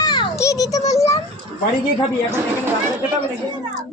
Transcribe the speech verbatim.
কি দিতে বললাম? বাড়ি গিয়ে খাবি, এখন এখানে রান্না খেতে হবে নাকি?